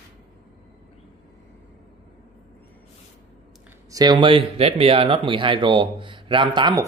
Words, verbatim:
Xiaomi Redmi Note mười hai Pro, RAM tám một